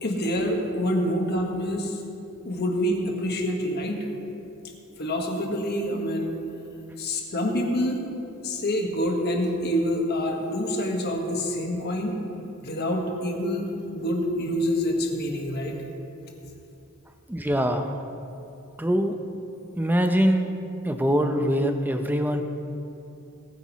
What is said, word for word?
If there were no darkness, would we appreciate light? Philosophically, I mean, some people say good and evil are two sides of the same coin. Without evil, good loses its meaning, right? Yeah, true. Imagine a world where everyone